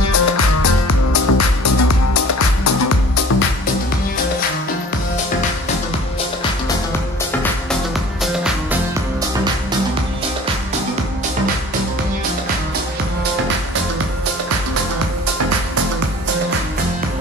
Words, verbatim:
(no speech)